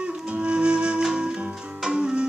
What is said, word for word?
(no speech)